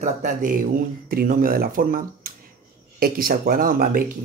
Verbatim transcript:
trata de un trinomio de la forma x al cuadrado más bx